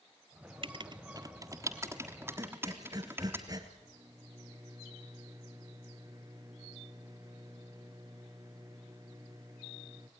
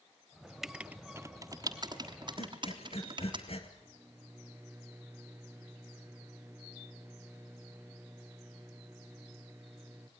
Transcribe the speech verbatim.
(no speech)